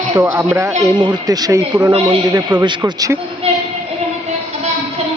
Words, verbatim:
তো আমরা এই মুহূর্তে সেই পুরনো মন্দিরে প্রবেশ করছি।